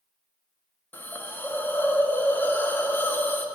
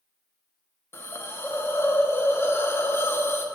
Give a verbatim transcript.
(no speech)